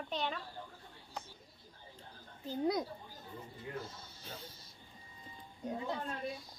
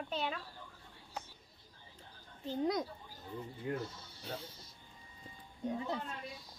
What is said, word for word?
ചെയ്യണം തിന്ന്